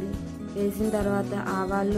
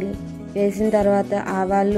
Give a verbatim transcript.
వేసిన తర్వాత ఆవాలు